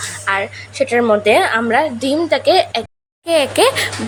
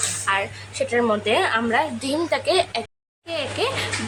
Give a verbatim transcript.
আর সেটার মধ্যে আমরা ডিমটাকে একে একে